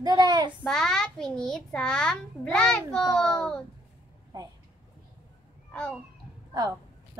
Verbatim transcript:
do this. But we need some blindfold. Okay. Oh. Oh.